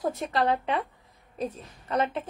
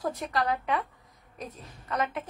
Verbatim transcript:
হচ্ছে কালারটা, এই যে কালারটা